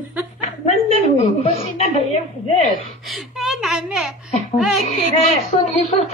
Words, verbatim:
منه بس إنها هي وحدات. أنا أنا. هاك.